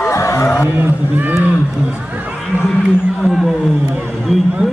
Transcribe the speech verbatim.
Yes, the